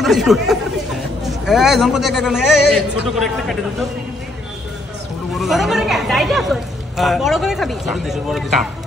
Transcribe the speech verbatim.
এ জন্ম দেখা কেন এই ছোট করে একটা কেটে দাও তো ছোট বড় বড় করে ডাইটা আছে বড় করে খাবি বড় দিছ বড় দিছ